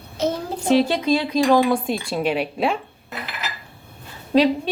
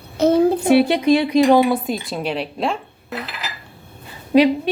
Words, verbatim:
Sirke kıyır kıyır olması için gerekli. Ve